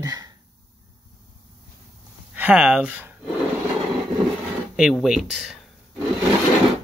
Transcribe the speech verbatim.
have a weight.